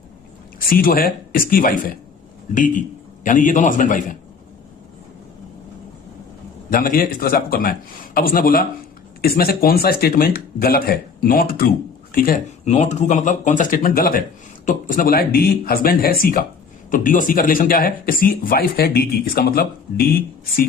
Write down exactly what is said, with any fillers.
सी जो है इसकी वाइफ है डी की, यानी ये दोनों हस्बैंड वाइफ हैं। ध्यान रखिए, इस तरह से आपको करना है। अब उसने बोला इसमें से कौन सा स्टेटमेंट गलत है, नॉट ट्रू। ठीक है, नॉट ट्रू का मतलब कौन सा स्टेटमेंट गलत है। तो उसने बोला है डी हस्बैंड है सी का, तो डी और सी का रिलेशन क्या है कि सी वाइफ है डी की, इसका मतलब डी सी